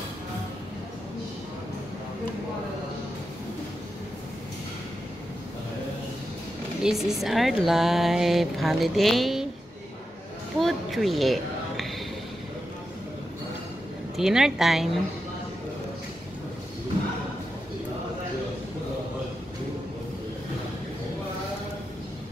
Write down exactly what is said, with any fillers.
This is our live holiday food tree. Dinner time.